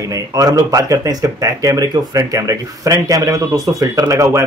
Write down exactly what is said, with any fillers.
नहीं। और हम लोग बात करते हैं इसके बैक कैमरे की और फ्रंट कैमरे की। फ्रंट कैमरे में तो दोस्तों फिल्टर लगा हुआ है